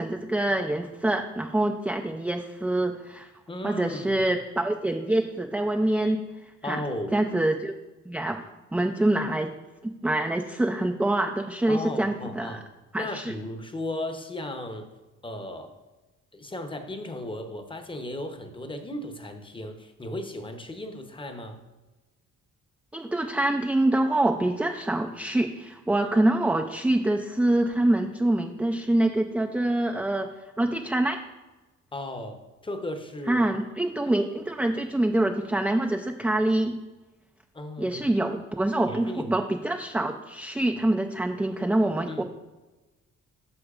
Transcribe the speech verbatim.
的这个颜色，然后加一点椰丝，或者嗯，是包一点叶子在外面，啊，这哦样子就呀，我们就拿来买来吃很多啊，都是类似这样子哦哦哦，的款式。那比如说像呃，像在槟城我，我发现也有很多的印度餐厅，你会喜欢吃印度菜吗？印度餐厅的话，我比较少去，我可能我去的是他们著名的是那个叫做呃 roti canai 哦，这个是，啊，印度名印度人最著名的 roti canai 或者是咖喱也是嗯，有，不过是我不也是有，我比较少去他们的餐厅，可能我们我嗯。